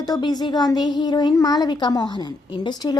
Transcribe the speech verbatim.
తో బిజీగా ఉంది హీరోయిన్ మాలవిక మోహనన్. ఇండస్ట్రీలో